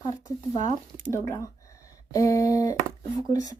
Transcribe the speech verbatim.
part dwa. Dobra. Yy, w ogóle sobie